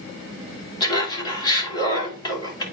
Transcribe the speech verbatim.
Taking easy on it, don't.